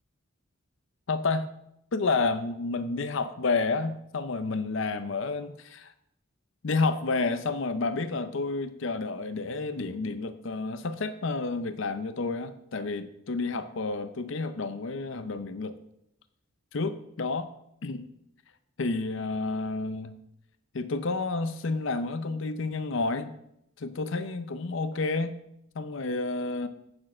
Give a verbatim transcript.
Sao ta, tức là mình đi học về á, xong rồi mình làm ở, đi học về xong rồi bà biết là tôi chờ đợi để điện điện lực ờ, sắp xếp ờ, việc làm cho tôi á, tại vì tôi đi học ờ, tôi ký hợp đồng với hợp đồng điện lực trước đó. thì ờ, thì tôi có xin làm ở công ty tư nhân ngoài, thì tôi thấy cũng ok. Xong rồi ờ,